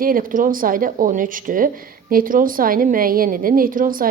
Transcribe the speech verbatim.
Elektron sayı da on üçdür. Neytron sayını müəyyən edin. Neytron sayı